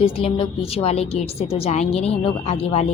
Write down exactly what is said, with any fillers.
तो इसलिए हम लोग पीछे वाले गेट से तो जाएंगे नहीं, हम लोग आगे वाले